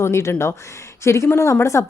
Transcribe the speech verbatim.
തോന്നിയിട്ടുണ്ടോ? ശരിക്കും പറഞ്ഞാൽ നമ്മുടെ സപ്പോർട്ട്